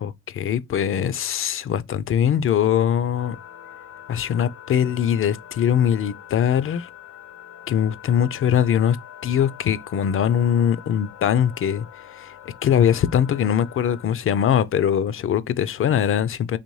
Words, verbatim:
Ok, pues bastante bien. Yo hacía una peli de estilo militar que me gusté mucho, era de unos tíos que comandaban un, un tanque. Es que la vi hace tanto que no me acuerdo cómo se llamaba, pero seguro que te suena, eran siempre